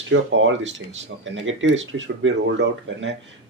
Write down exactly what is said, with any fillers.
history of all these things. Okay, negative history should be rolled out when a